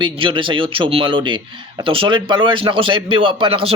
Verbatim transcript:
video rin sa YouTube mga lodi. Atong solid followers nako sa F B wa pa naka